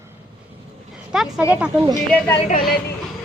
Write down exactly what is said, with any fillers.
टाक सगळे टाकून दे. व्हिडिओ चालू ठेवला.